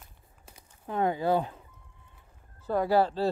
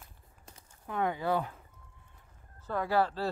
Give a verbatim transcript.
Alright, y'all. So I got this